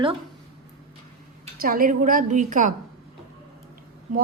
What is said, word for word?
হলো চালের গুঁড়া দুই কাপ,